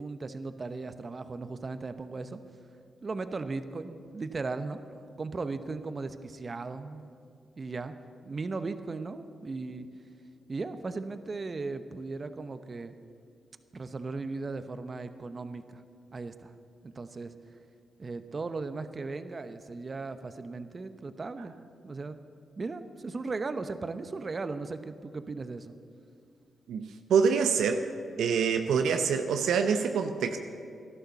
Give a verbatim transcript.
haciendo tareas, trabajo, ¿no? Justamente me pongo eso, lo meto al Bitcoin, literal, ¿no? Compro Bitcoin como desquiciado y ya, mino Bitcoin, ¿no? Y, y ya, fácilmente pudiera como que resolver mi vida de forma económica. Ahí está. Entonces, eh, todo lo demás que venga sería fácilmente tratable. O sea, mira, es un regalo, o sea, para mí es un regalo, no sé qué, tú qué opinas de eso. Podría ser, eh, podría ser, o sea, en ese contexto